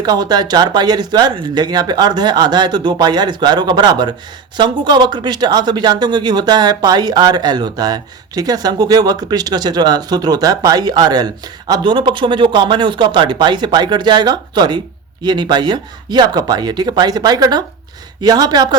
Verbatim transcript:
का होता है चार पाई आर स्क्वायर, लेकिन यहाँ पे अर्ध है, आधा है, तो दो पाई आर स्क्वायर होगा बराबर। शंकु का वक्र पृष्ठ आप सभी जानते होंगे कि होता है पाई आर एल होता है, ठीक है। शंकु के वक्र पृष्ठ का सूत्र होता है पाई आर एल। अब दोनों पक्षों में जो कॉमन है उसको आप काटिए, पाई से पाई कट जाएगा, सॉरी ये नहीं पाई है, ये आपका पाई है, ठीक है, पाई से पाई कटा। यहाँ पे आपका